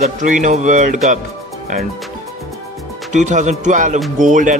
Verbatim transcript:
the Torino World Cup and two thousand twelve gold and